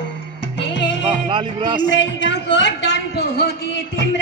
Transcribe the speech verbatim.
तिम्रै गाउँको डन पो हो कि तिम्रो